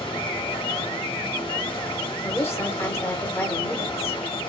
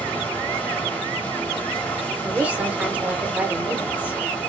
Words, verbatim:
Police sometimes have to fight in minutes.